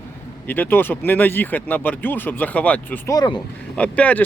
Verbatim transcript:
І для того, щоб не наїхати на бордюр, щоб заховати цю сторону, опять же,